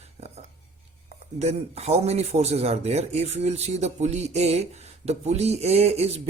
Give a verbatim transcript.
then how many forces are there? If you will see the pulley A, the pulley A is